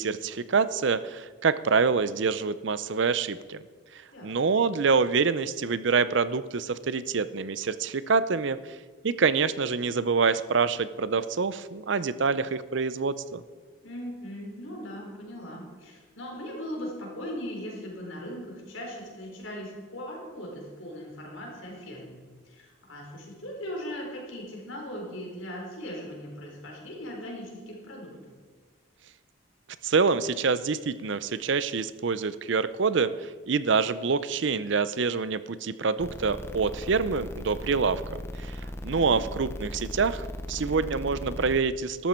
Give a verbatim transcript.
сертификация, как правило, сдерживают массовые ошибки. Но для уверенности выбирай продукты с авторитетными сертификатами и, конечно же, не забывай спрашивать продавцов о деталях их производства. Мгм. Ну да, поняла. Но мне было бы спокойнее, если бы на рынках чаще встречались Q R-коды с полной информацией о ферме. А существуют ли уже такие технологии для отслеживания происхождения органических продуктов? В целом сейчас действительно все чаще используют Q R-коды и даже блокчейн для отслеживания пути продукта от фермы до прилавка. Ну а в крупных сетях сегодня можно проверить историю